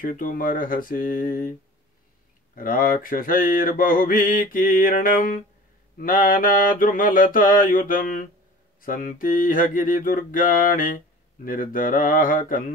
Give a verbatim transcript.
क्षुतुमर्हसि राक्षसैर्बहुभिकीर्णं नानाद्रुमलतायुतं सन्तीह गिरिदुर्गाणि निर्दराः